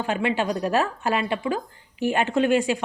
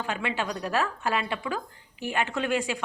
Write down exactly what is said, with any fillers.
ferment అవ్వదు కదా, అలాంటప్పుడు ఈ అటుకులు వేసే